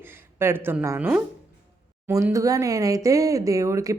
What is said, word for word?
పెడుతున్నాను. ముందుగా నేనైతే దేవుడికి